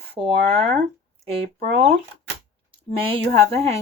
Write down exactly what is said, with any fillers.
for April. May, you have the Hanged